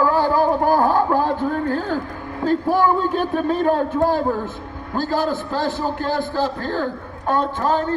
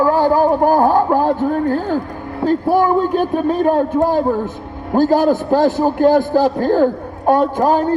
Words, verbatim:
All right, all of our hot rods are in here. Before we get to meet our drivers, we got a special guest up here, our tiny